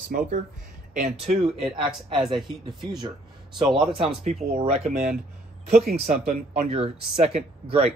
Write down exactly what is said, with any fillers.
smoker, and two, it acts as a heat diffuser. So a lot of times people will recommend cooking something on your second grate.